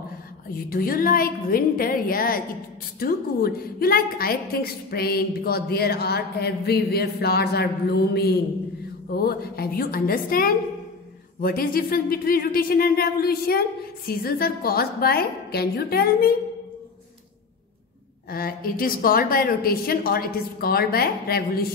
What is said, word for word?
Do you like winter? Yeah, it's too cool. You like, I think, spring because there are everywhere flowers are blooming. Oh, have you understand? What is difference between rotation and revolution? Seasons are caused by, can you tell me? Uh, it is called by rotation or it is called by revolution.